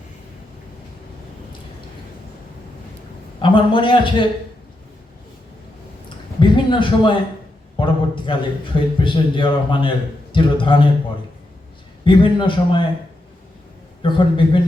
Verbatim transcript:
আমার মনে আছে বিভিন্ন সময় পরবর্তীকালে শহীদ প্রেসিডেন্ট জিয়াউর রহমানের তিরোধানের পরে বিভিন্ন সময়ে যখন বিভিন্ন